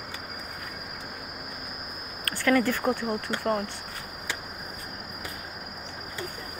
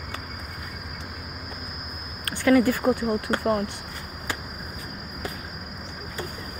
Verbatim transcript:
It's kind of difficult to hold two phones.